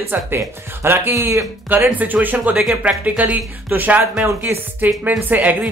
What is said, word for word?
मिल सकते हैं। हालांकि करंट सिचुएशन को देखें प्रैक्टिकली तो शायद मैं उनकी स्टेटमेंट से एग्री